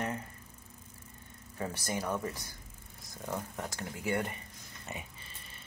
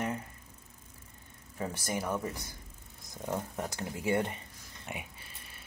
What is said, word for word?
there from Saint Albert's, so that's going to be good. I